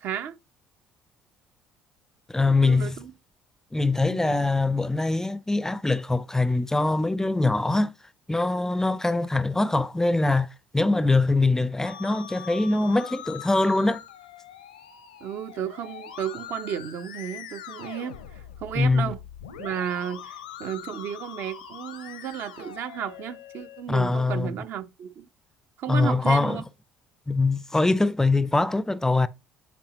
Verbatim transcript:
khá. À, mình Nói chung mình thấy là bữa nay á, cái áp lực học hành cho mấy đứa nhỏ á, nó nó căng thẳng khó học, nên là nếu mà được thì mình đừng ép nó, chứ thấy nó mất hết tuổi thơ luôn á. ừ, tớ không tớ cũng quan điểm giống thế, tớ không ép, không ép Ừ. đâu. Mà ờ, trộm vía con bé cũng rất là tự giác học nhá, chứ mình có cần À, phải bắt học, không bắt ờ, học thêm có đâu. có ý thức vậy thì quá tốt rồi cậu ạ.